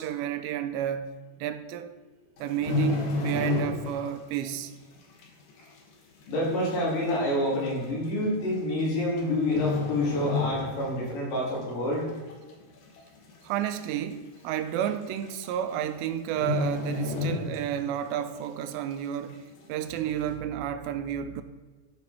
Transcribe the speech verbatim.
variety and uh, depth, the meaning behind of uh, peace. That must have been eye-opening. Do you think museums do enough to show art from different parts of the world? Honestly, I don't think so. I think uh, there is still a lot of focus on your Western European art and view too.